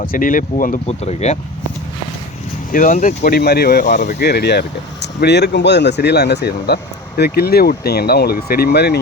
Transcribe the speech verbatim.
செடியிலே பூ வந்து பூத்துருக்கு. இது வந்து கொடி மாதிரி வர்றதுக்கு ரெடியாக இருக்குது. இப்படி இருக்கும்போது இந்த செடியெல்லாம் என்ன செய்யணும்னா இதை கிள்ளி விட்டிங்கன்னா உங்களுக்கு செடி மாதிரி